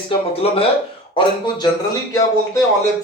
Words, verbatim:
इसका मतलब है, और इनको जनरली क्या बोलते हैं, ऑलिव